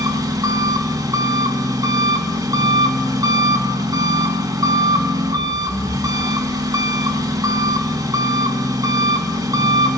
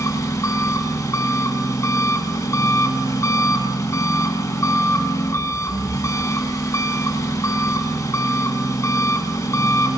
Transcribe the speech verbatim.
(no speech)